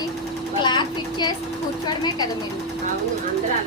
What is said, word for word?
Class fit చేసి కూర్చోవడమే కదా మీరు. అవును అందరూ